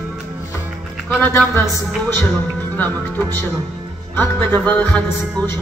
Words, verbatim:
כל אדם והסיפור שלו והמכתוב שלו. רק בדבר אחד הסיפור שלו